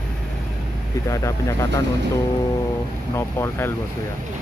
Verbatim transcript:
tidak ada penyekatan untuk no pol L bosku ya.